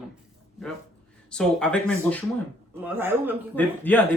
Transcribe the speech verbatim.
Yep. So, avec men gauche moi. Moi, ça ou même qui connaît? Yeah.